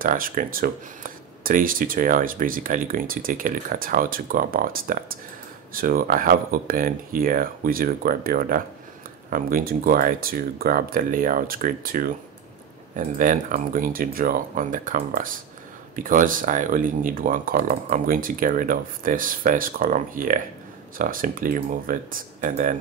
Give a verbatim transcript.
touch screen. So today's tutorial is basically going to take a look at how to go about that. So I have open here WYSIWYG Builder. I'm going to go ahead to grab the layout grid tool, and then I'm going to draw on the canvas. Because I only need one column, I'm going to get rid of this first column here. So I'll simply remove it, and then